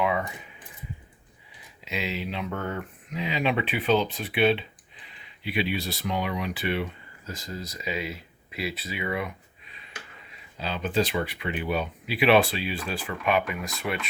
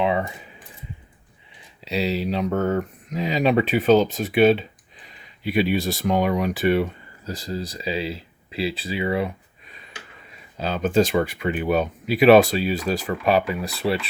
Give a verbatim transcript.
are a number, eh, number two Phillips is good. You could use a smaller one too. This is a P H zero, uh, but this works pretty well. You could also use this for popping the switch